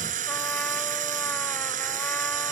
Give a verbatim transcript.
(no speech)